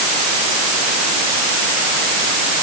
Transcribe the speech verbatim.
(no speech)